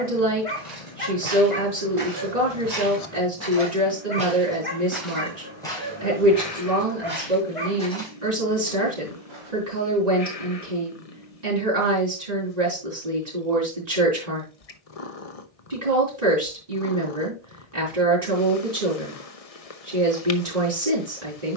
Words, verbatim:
Delight, she so absolutely forgot herself as to address the mother as Miss March, at which long unspoken name Ursula started, her colour went and came, and her eyes turned restlessly towards the church hearth. She called first, you remember, after our trouble with the children. She has been twice since, I think.